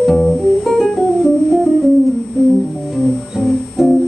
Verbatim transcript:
(no speech)